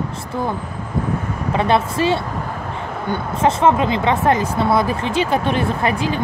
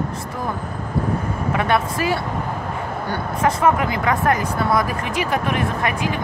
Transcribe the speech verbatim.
что продавцы со швабрами бросались на молодых людей, которые заходили